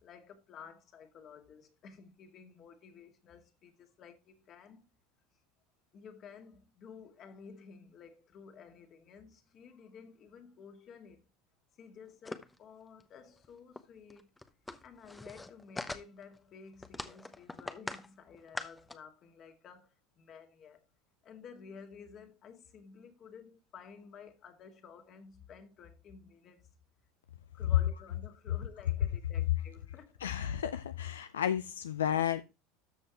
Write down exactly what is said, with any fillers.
like a plant psychologist giving motivational speeches like you can you can do anything, like through anything. And she didn't even question it. She just said, oh, that's so sweet. And I had to maintain that fake seriousness while inside I was laughing like a maniac. And the real reason, I simply couldn't find my other shock and spent twenty minutes crawling on the floor like a detective. I swear